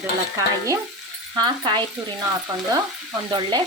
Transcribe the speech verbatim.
ಕಾಯಿ ಆ ಕಾಯಿ ತುರಿನೂ ಹಾಕ್ಕೊಂಡು ಒಂದೊಳ್ಳೆ